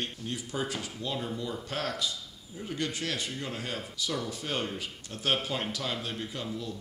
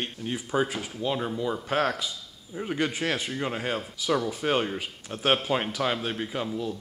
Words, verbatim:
and you've purchased one or more packs, there's a good chance you're going to have several failures. At that point in time, they become a little